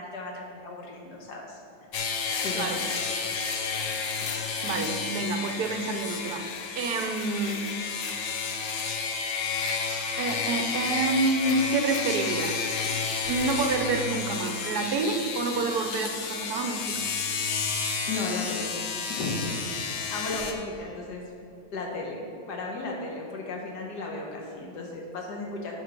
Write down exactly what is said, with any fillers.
te vayas aburriendo, ¿sabes? Sí, vale. Vale, venga, pues voy a pensar en otra. Eh, eh, eh, ¿Qué preferirías? ¿No poder ver nunca más la tele o no poder volver a escuchar nada música? No, la tele. Amo la música, entonces la tele. Para mí la tele, porque al final ni la veo casi. Entonces pasas a escuchar